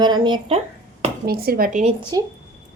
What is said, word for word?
এবার আমি একটা মিক্সির বাটি নিচ্ছি।